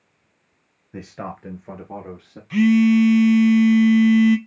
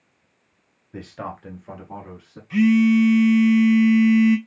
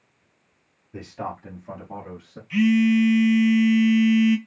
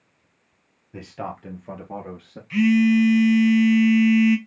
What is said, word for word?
They stopped in front of Otto's cell.